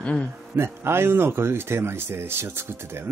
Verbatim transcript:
うん、ね、ああいうのをこうテーマにして詩を作ってたよね。